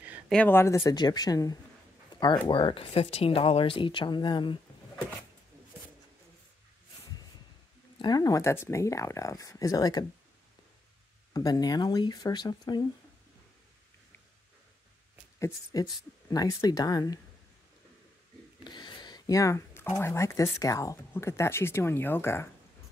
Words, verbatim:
They have a lot of this Egyptian artwork, fifteen dollars each on them. I don't know what that's made out of. Is it like a, a banana leaf or something? It's, it's nicely done. Yeah. Oh, I like this gal. Look at that. She's doing yoga.